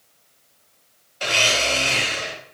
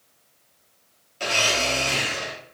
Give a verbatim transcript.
(no speech)